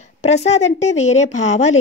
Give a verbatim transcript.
ప్రసాద్ అంటే వేరే భావాలు